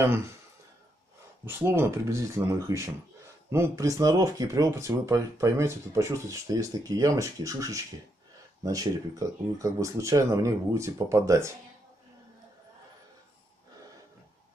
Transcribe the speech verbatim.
Условно, приблизительно мы их ищем. Ну, при сноровке и при опыте вы поймете, вы почувствуете, что есть такие ямочки, шишечки на черепе. Вы как бы случайно в них будете попадать.